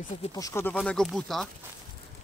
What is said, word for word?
Niestety poszkodowanego buta.